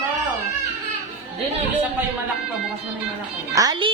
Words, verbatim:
Wow! Hindi na, isa pa yung malaki pa. Bukas mo na yung malaki. Ali!